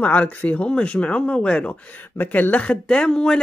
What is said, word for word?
ما عرق فيهم ما جمعهم ما والو، ما كان لا خدام ولا